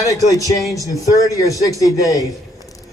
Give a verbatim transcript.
Radically changed in thirty or sixty days.